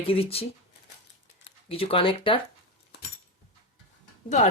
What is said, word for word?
দেখিয়ে দিচ্ছি কিছু কানেক্টার।